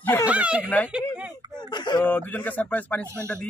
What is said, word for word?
ঠিক নাই, তো দুজনকে সারপ্রাইজ পানিশমেন্টটা দিই।